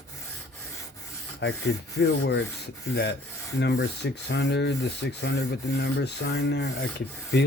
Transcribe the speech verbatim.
I could feel where it's that number six hundred, the six hundred with the number sign there. I could feel